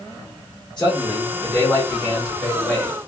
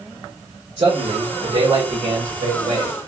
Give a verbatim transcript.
Suddenly, the daylight began to fade away.